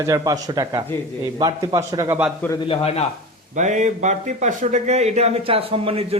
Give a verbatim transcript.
হাজার পাঁচশো টাকা। এই বাড়তি পাঁচশো টাকা বাদ করে দিলে হয় না ভাই? বাড়তি পাঁচশো টাকা এটা আমি চা সম্মানের জন্য